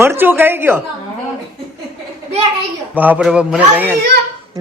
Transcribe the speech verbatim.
મરચું ખાઈ ગયો બાપ રે બાપ મને કઈ